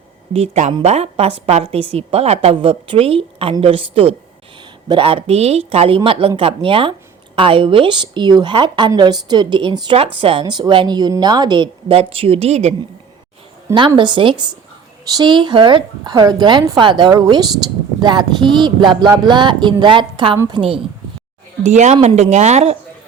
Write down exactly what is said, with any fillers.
ditambah past participle atau verb three understood. Berarti kalimat lengkapnya, I wish you had understood the instructions when you nodded, but you didn't. Number six, she heard her grandfather wished that he blah blah blah in that company. Dia mendengar